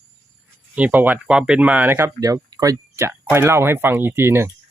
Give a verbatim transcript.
นี่ประวัติความเป็นมานะครับเดี๋ยวก็จะค่อยเล่าให้ฟังอีกทีหนึ่ง